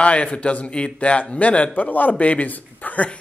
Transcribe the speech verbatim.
if it doesn't eat that minute, but a lot of babies